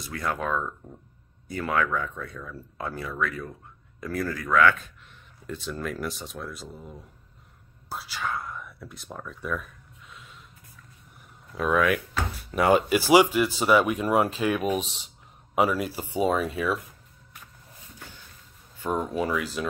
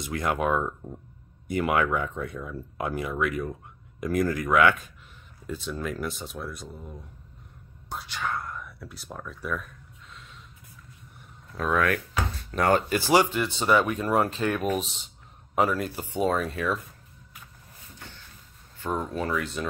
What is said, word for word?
we have our E M I rack right here. I'm, I mean our radio immunity rack. It's in maintenance, that's why there's a little empty spot right there. Alright, now it's lifted so that we can run cables underneath the flooring here for one reason or